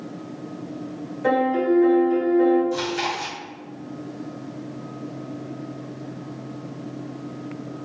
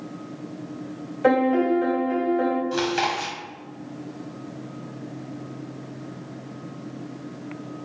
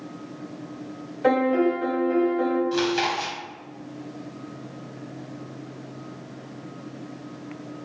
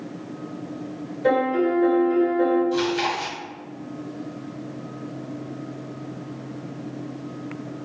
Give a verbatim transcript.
(no speech)